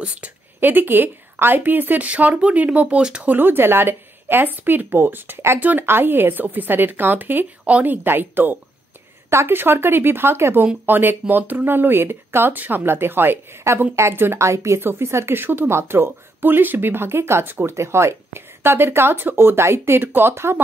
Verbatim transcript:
Post. এদিকে IPS এর সর্বনিম্ন পোস্ট হল জেলার এসপির পোস্ট। একজন আইএএস অফিসারের কাঁধে অনেক দায়িত্ব, তাকে সরকারি বিভাগ এবং অনেক মন্ত্রণালয়ের কাজ সামলাতে হয় এবং একজন আইপিএস অফিসারকে শুধুমাত্র পুলিশ বিভাগে কাজ করতে হয়। তাদের কাজ ও দায়িত্বের কথা